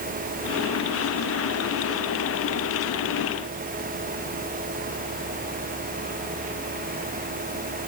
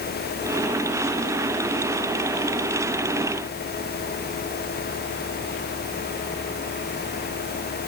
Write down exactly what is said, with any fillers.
(no speech)